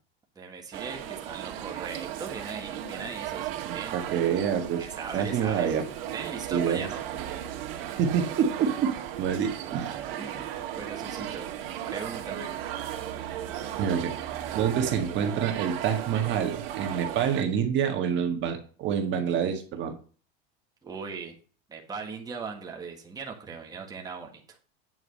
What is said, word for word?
Déjeme decirle que está en lo correcto. Bien ahí, bien ahí, eso sí, Para que bien. veas, Le pues, sabe, le casi no sabe. sabía. Eh, listo, pues ya no. Vale. Bueno, sí, sí, yo. Pregúntame. Fíjate, ¿dónde se encuentra el Taj Mahal? ¿En Nepal, en India o en los Ba- o en Bangladesh, perdón? Uy, Nepal, India, Bangladesh. India no creo, India no tiene nada bonito.